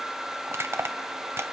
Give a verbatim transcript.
(no speech)